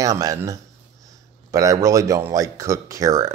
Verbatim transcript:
salmon, but I really don't like cooked carrots.